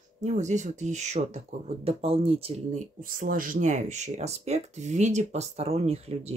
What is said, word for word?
И вот здесь вот еще такой вот дополнительный усложняющий аспект в виде посторонних людей.